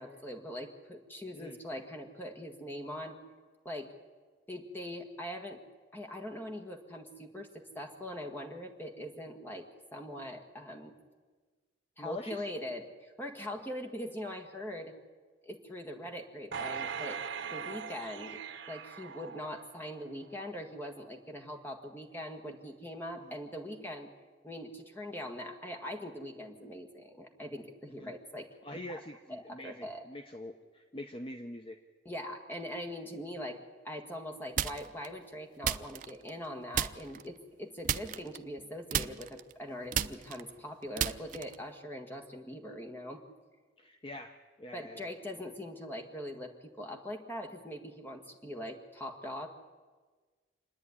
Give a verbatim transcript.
obviously, but like put, chooses to like kind of put his name on, like they, they, I haven't, I, I don't know any who have come super successful, and I wonder if it isn't like somewhat um, calculated or calculated because, you know, I heard it through the Reddit grapevine that the Weeknd, like he would not sign the Weeknd, or he wasn't like going to help out the Weeknd when he came up, and the Weeknd, I mean, to turn down that, I, I think the Weeknd's amazing. I think he writes like oh, he has, amazing, makes a makes amazing music. Yeah, and, and I mean, to me, like it's almost like why why would Drake not want to get in on that? And it's it's a good thing to be associated with a, an artist who becomes popular. Like look at Usher and Justin Bieber, you know? Yeah. yeah but yeah. Drake doesn't seem to like really lift people up like that because maybe he wants to be like top dog.